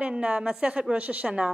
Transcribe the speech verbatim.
in uh, Masechet Rosh Hashanah.